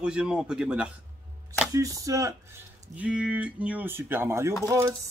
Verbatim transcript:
Heureusement Pokémon Arceus, du New Super Mario Bros.